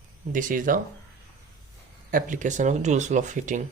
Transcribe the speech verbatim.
This is the application of Joules law of heating.